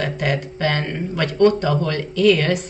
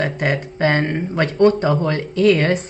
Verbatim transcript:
vagy ott, ahol élsz,